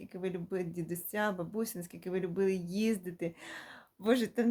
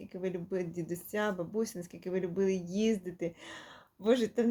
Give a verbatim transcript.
наскільки ви любили дідуся, бабусю, наскільки ви любили їздити. Боже, там